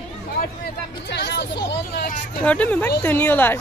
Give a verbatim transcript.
Parfümden bir tane aldım, onunla açtım. Gördün mü? Bak dönüyorlar.